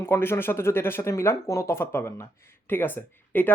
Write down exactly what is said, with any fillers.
কন্ডিশনের সাথে যদি এটার সাথে মিলান কোনো তফাৎ পাবেন না, ঠিক আছে। এটা